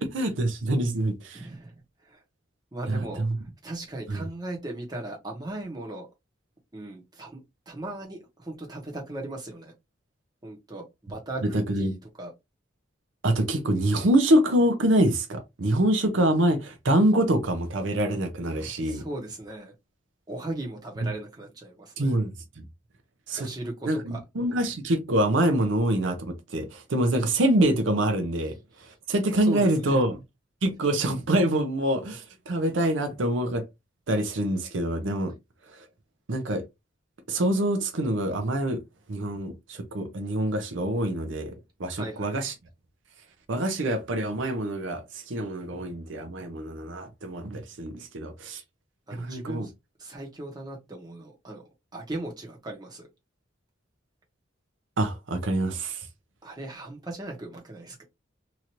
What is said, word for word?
何する。まあでも、確かに考えてみたら甘いもの、うん、た、たまに本当食べたくなりますよね。本当バタークッキーとか。あと結構日本食多くないですか？日本食甘い。団子とかも食べられなくなるし。そうですね。おはぎも食べられなくなっちゃいますね。そうですね。お汁粉とか。日本菓子結構甘いもの多いなと思ってて。でもなんかせんべいとかもあるんで、そうやって考えると、結構しょっぱいもんも食べたいなって思うかったりするんですけど、でも、なんか想像つくのが甘い日本食、日本菓子が多いので、和食、和菓子。和菓子がやっぱり甘いものが好きなものが多いんで甘いものだなって思ったりするんですけど、あの自分最強だなって思うの、あの揚げ餅わかります？あ、わかります。あれ半端じゃなくうまくないですか？